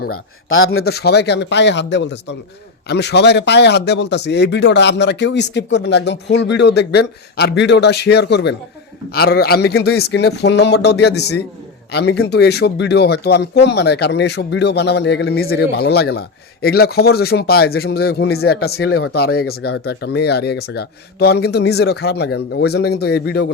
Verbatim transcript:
তাই আপনাদের সবাইকে আমি পায়ে হাত দিয়ে বলতেছি, আমি সবাই পায়ে হাত দিয়ে বলতেছি এই ভিডিওটা আপনারা কেউ স্কিপ করবেন না, একদম ফুল ভিডিও দেখবেন আর ভিডিওটা শেয়ার করবেন। আর আমি কিন্তু স্ক্রিনে ফোন নম্বরটাও দিয়ে দিছি। আমি কিন্তু এইসব ভিডিও হয়তো আমি কম বানাই, কারণ এইসব ভিডিও বানাবানি এগুলো নিজেরই ভালো লাগে না। এগুলা খবর যেসব পায়, যেসব যে শুনি যে একটা ছেলে হয়তো হারিয়ে গেছে গা, হয়তো একটা মেয়ে হারিয়ে গেছে গা, তখন কিন্তু নিজেরও খারাপ লাগে, ওই জন্য কিন্তু এই ভিডিও